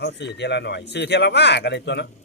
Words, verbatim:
เขาซื้อเทละหน่อยซื้อเทละว่าก็ได้ตัวเนาะ